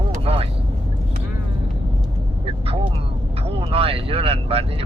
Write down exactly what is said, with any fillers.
ผู้น้อยอืมเป็นผู้ผู้น้อยอยู่นั่นบัดนี้